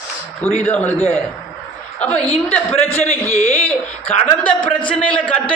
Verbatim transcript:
புரியுது உங்களுக்கு? அப்போ இந்த பிரச்சனைக்கு கடந்த பிரச்சனையில் கத்த